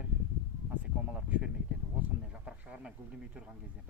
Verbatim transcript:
насекомалар күш бермей кетеді. Осы міне жапырақ шығармай гүлдемей тұрған кезде